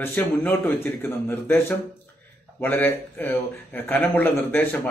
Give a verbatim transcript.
Russia മുന്നോട്ട് വെച്ചിരിക്കുന്ന നിർദ്ദേശം വളരെ കനമുള്ള നിർദ്ദേശമാണ്.